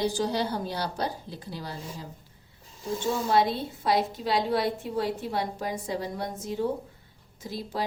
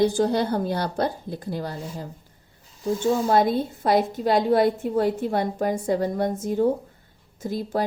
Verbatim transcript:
जो है हम यहाँ पर लिखने वाले हैं। तो जो हमारी फाइव की वैल्यू आई थी वो आई थी one point seven one zero, three point